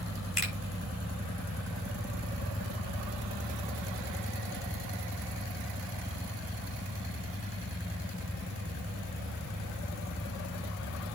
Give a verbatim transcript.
(no speech)